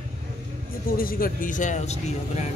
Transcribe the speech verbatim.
ये थोड़ी सी cut piece है उसकी ब्रांड